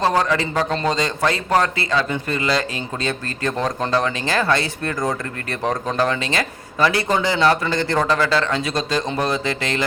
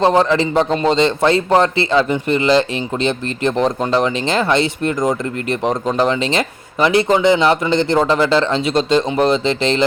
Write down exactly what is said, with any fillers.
Power அப்படின்னு பார்க்கும்போது five party ஆப்பின் ஸ்பீடில் இங்கக்கூடிய பிடிஓ பவர் கொண்ட வண்டிங்க. High speed rotary PTO power கொண்ட வண்டிங்க. வண்டி கொண்டு நாற்பத்தி ரெண்டு கத்தி ரோட்டாவேட்டர், அஞ்சு கொத்து ஒம்பது கொத்து டெய்லர்